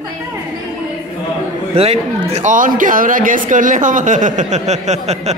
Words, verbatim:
Like on camera guess कर ले हम।